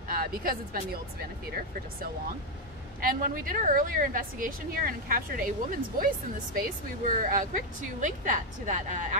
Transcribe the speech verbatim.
uh, because it's been the old Savannah Theater for just so long. And when we did our earlier investigation here and captured a woman's voice in this space, we were uh, quick to link that to that uh,